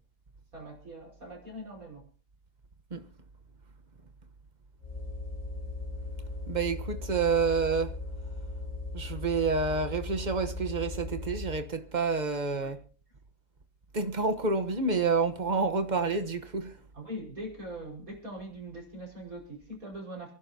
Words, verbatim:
Ça m'attire, ça m'attire énormément. Mm. Bah écoute, euh, je vais euh, réfléchir où est-ce que j'irai cet été. J'irai peut-être pas, euh, peut-être pas en Colombie, mais euh, on pourra en reparler du coup. Ah oui, dès que, dès que tu as envie d'une destination exotique, si tu as besoin